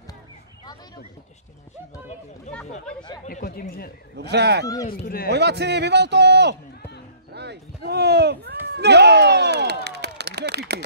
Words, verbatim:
Jako tím, že... Dobře, bojovci, vyval to! No! Jo! Dobře, Kiki.